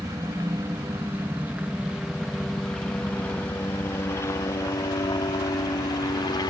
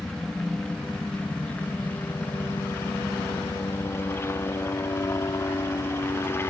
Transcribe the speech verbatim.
(no speech)